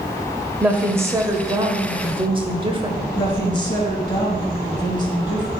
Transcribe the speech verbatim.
Nothing said or done can convince them different. Nothing said or done can convince them different.